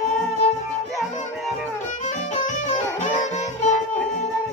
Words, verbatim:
(no speech)